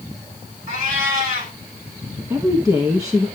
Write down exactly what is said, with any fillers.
Every day she